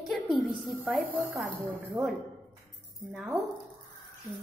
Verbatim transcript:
Take a P V C pipe or cardboard roll. Now